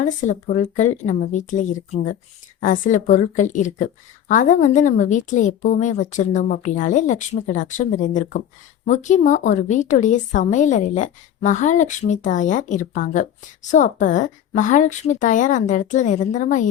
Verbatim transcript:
சில பொருட்கள் நம்ம வீட்டில் இருக்குங்க, சில பொருட்கள் இருக்குது. அதை வந்து நம்ம வீட்டில் எப்போவுமே வச்சுருந்தோம் அப்படின்னாலே லக்ஷ்மி கடாட்சம் நிறைந்திருக்கும். முக்கியமாக ஒரு வீட்டுடைய சமையலறையில் மகாலட்சுமி தாயார் இருப்பாங்க. ஸோ அப்போ மகாலட்சுமி தாயார் அந்த இடத்துல நிரந்தரமாக